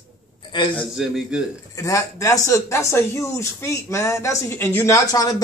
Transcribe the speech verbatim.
as, as Jimmy Good. That that's a that's a huge feat, man. That's a, and you're not trying to